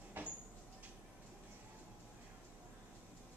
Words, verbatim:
(no speech)